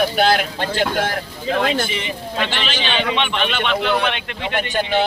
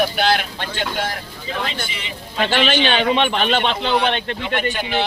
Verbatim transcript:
पंच्याहत्तर नव्याऐंशी रुमाल भांगला बातला उभा राहायचं बीट द्यायची